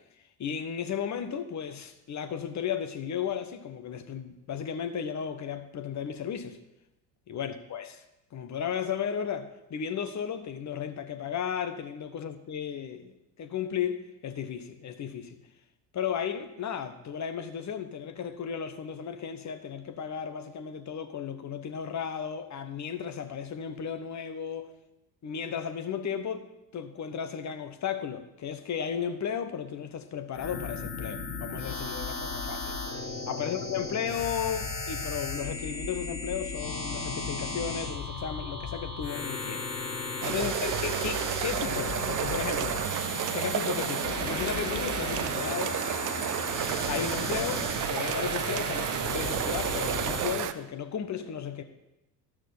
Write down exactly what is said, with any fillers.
Y en ese momento, pues la consultoría decidió igual así, como que básicamente ya no quería pretender mis servicios. Y bueno, pues, como podrás saber, ¿verdad? Viviendo solo, teniendo renta que pagar, teniendo cosas que, que cumplir, es difícil, es difícil. Pero ahí, nada, tuve la misma situación, tener que recurrir a los fondos de emergencia, tener que pagar básicamente todo con lo que uno tiene ahorrado, a mientras aparece un empleo nuevo, mientras al mismo tiempo tú encuentras el gran obstáculo, que es que hay un empleo, pero tú no estás preparado para ese empleo. Vamos a decirlo de una forma fácil. Aparece un empleo, y, pero los requerimientos de esos empleos son las certificaciones, los exámenes, lo que sea que tú no tienes. Entonces, ¿qué, qué, qué es eso? Por ejemplo, por ejemplo, imagínate que tú estás preparado, hay un empleo, hay un empleo, hay un empleo, porque no cumples con los requerimientos.